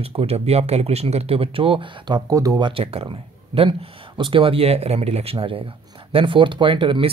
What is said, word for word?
इसको जब भी आप कैलकुलेशन करते हो बच्चों तो आपको दो बार चेक करना है। डन। उसके बाद ये रेमेडियल एक्शन आ जाएगा। Then fourth point, miss